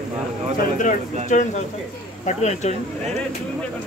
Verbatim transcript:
చూడండి పట్టుకోండి చూడండి